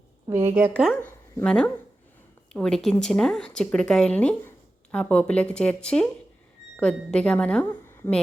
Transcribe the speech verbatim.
వేగాక మనం ఉడికించిన చిక్కుడుకాయల్ని ఆ పోపులోకి చేర్చి కొద్దిగా మనం